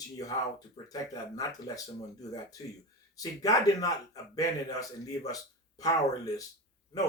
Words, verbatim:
teaching you how to protect that, not to let someone do that to you. See, God did not abandon us and leave us powerless. No,